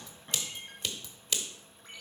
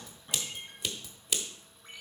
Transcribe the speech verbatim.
(no speech)